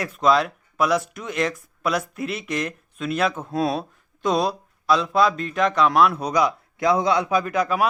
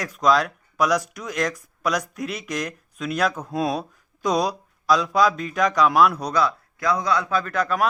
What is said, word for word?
x square plus two x plus three के शून्यक हों तो अल्फ़ा बीटा का मान होगा, क्या होगा, अल्फ़ा बीटा का मान